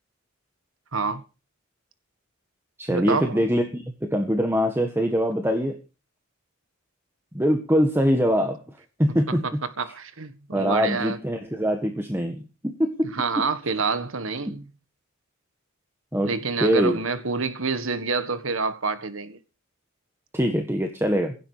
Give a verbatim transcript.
हाँ। चलिए बताओ। फिर देख लेते हैं, तो कंप्यूटर महाशय सही जवाब बताइए। बिल्कुल सही जवाब। और आप बढ़िया। जीतते हैं इसके साथ ही कुछ नहीं। हाँ हाँ, फिलहाल तो नहीं। लेकिन ओके। अगर मैं पूरी क्विज जीत गया तो फिर आप पार्टी देंगे। ठीक है ठीक है, चलेगा।